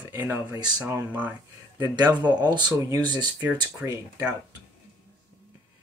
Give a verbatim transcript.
and of a sound mind. The devil also uses fear to create doubt.